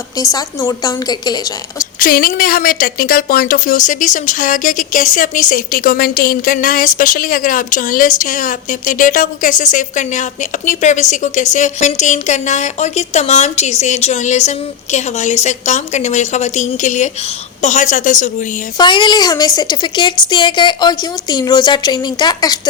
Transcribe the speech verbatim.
अपने साथ note down करके ले जाएं। ट्रेनिंग में हमें टेक्निकल पॉइंट ऑफ व्यू से भी समझाया गया कि कैसे अपनी सेफ्टी को मेंटेन करना है, स्पेशली अगर आप जर्नलिस्ट हैं, आपने अपने डेटा को कैसे सेव करना है, आपने अपनी प्राइवेसी को कैसे मेंटेन करना है। और ये तमाम चीज़ें जर्नलिज्म के हवाले से काम करने वाली ख़वातीन के लिए बहुत ज़्यादा ज़रूरी है। फाइनली हमें सर्टिफिकेट्स दिए गए और यूँ तीन रोज़ा ट्रेनिंग का